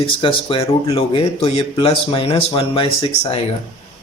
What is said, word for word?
Six का square root लोगे तो ये plus minus one by six आएगा।